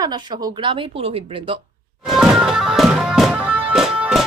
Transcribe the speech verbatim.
রানা সহ গ্রামের পুরোহিতবৃন্দ।